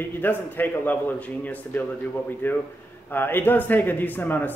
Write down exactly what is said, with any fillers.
It doesn't take a level of genius to be able to do what we do. Uh, it does take a decent amount of